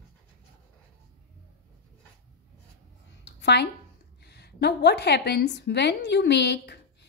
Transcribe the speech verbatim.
Fine. Now what happens when you make